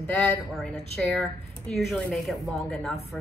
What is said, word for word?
bed or in a chair. You usually make it long enough for